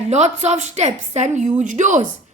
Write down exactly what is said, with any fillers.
lots of steps and huge doors.